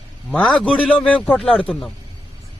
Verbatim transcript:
మా గుడిలో మేము కొట్లాడుతున్నాం.